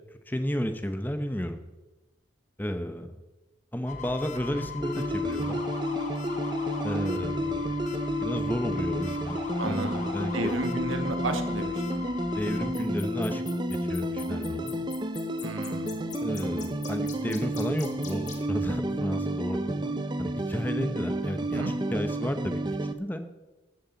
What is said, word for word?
Türkçe niye öyle çevirdiler bilmiyorum. Ee, ama bazen özel isimleri de çeviriyorlar. Ee, biraz zor oluyor. Anladım. Yani, devrim günlerinde aşk demiş. Devrim günlerinde aşk diye çevirmişler. Ee, halbuki devrim falan yok o sırada Fransa'da orada. Hani hikayeleriyle, evet bir aşk hikayesi var tabii ki içinde de.